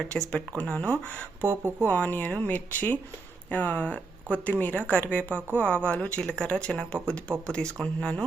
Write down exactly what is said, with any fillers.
Cut చేసి పెట్టుకున్నాను. పోపుకు onion, మిర్చి, కొత్తిమీర, కరివేపాకు, ఆవాలు, జీలకర్ర, శనగపప్పు, ఉద్దిపప్పు తీసుకుంటున్నాను.